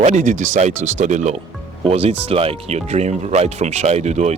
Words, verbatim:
Why did you decide to study law? Was it like your dream right from childhood, or